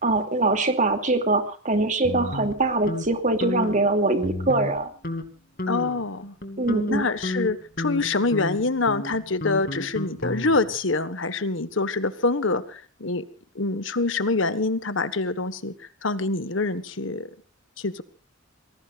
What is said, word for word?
呃，老师把这个感觉是一个很大的机会，就让给了我一个人。哦，嗯嗯。那是出于什么原因呢？他觉得只是你的热情，还是你做事的风格？你嗯，出于什么原因，他把这个东西放给你一个人去去做？